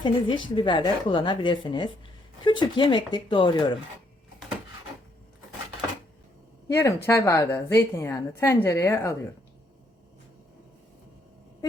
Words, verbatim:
İsterseniz yeşil biber de kullanabilirsiniz. Küçük yemeklik doğruyorum. Yarım çay bardağı zeytinyağını tencereye alıyorum.